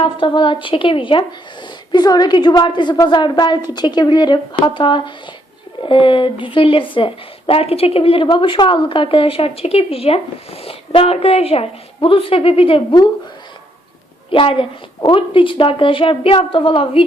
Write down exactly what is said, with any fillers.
hafta falan çekemeyeceğim. Bir sonraki cumartesi pazar belki çekebilirim. Hatta e, düzelirse belki çekebilirim ama şu anlık arkadaşlar çekemeyeceğim. Ve arkadaşlar bunun sebebi de bu. Yani onun için arkadaşlar bir hafta falan video